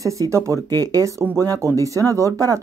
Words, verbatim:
necesito porque es un buen acondicionador para